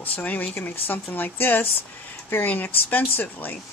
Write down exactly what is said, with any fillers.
So anyway, you can make something like this very inexpensively.